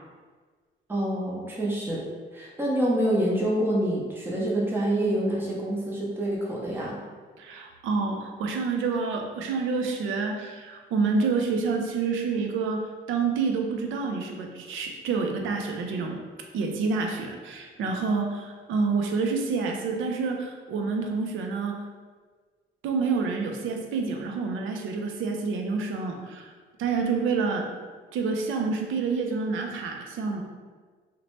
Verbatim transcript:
哦，确实。那你有没有研究过你学的这个专业有哪些公司是对口的呀？哦，我上的这个我上的这个学，我们这个学校其实是一个当地都不知道你是个是这有一个大学的这种野鸡大学。然后，嗯，我学的是 C S，但是我们同学呢都没有人有 C S 背景，然后我们来学这个 C S 研究生，大家就为了这个项目是毕了业就能拿卡的项目。